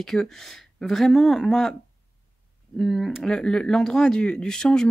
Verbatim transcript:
Et que vraiment, moi, l'endroit du, du changement,